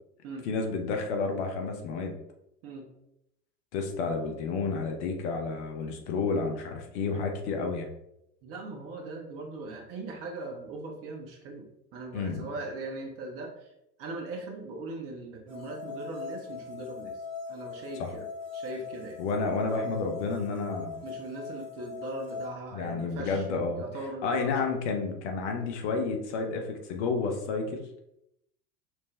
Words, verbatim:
مم. في ناس بتدخل اربع خمس مواد، مم. تيست على بولدينون على ديكا على مونسترول على مش عارف ايه وحاجات كتير قوي يعني. لا ما هو ده برضو يعني اي حاجه الاوفر فيها مش حلو. انا ب- امم. سواء يعني انت ده، انا من الاخر بقول ان الهرمونات مضره للناس ومش مضره للناس. انا شايف صح. كده، شايف كده يعني. وانا وانا بحمد ربنا ان انا مش من الناس اللي بت- الضرر بتاعها يعني يعني ما بجد فيهاش اه يعتبر اه اي ضرر. نعم، كان كان عندي شوية سايد افكتس جوه السايكل.